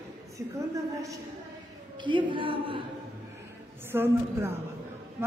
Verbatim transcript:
Seconda voce, chi è brava? Sono brava.